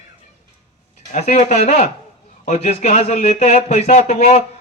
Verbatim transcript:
ऐसे ही होता है ना। और जिसके हाथ से लेते हैं पैसा तो वो